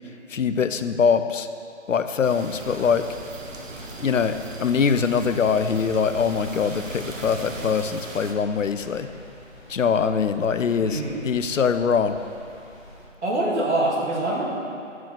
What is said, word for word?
few bits and bobs, like films, but like, you know, I mean, he was another guy who you're like, oh my god, they picked the perfect person to play Ron Weasley. Do you know what I mean? Like, he is, he is so Ron. I wanted to ask, because I'm